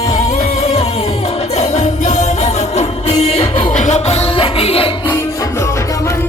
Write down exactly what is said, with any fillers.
తెలంగాణ పుట్టి పూల పల్లకి ఎక్కి